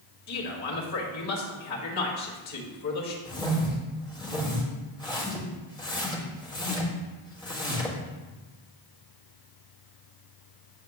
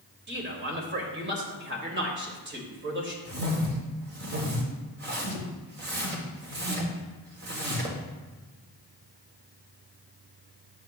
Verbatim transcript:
Do you know, I'm afraid you must have your night shift too, for those...